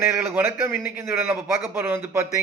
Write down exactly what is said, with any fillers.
நேயர்களுக்கு வணக்கம். இன்னைக்கு இந்த வீடியோல நம்ம பார்க்க போறது வந்து பாத்தீங்க